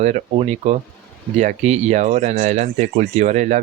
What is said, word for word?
poder único. De aquí y ahora en adelante cultivaré el hábito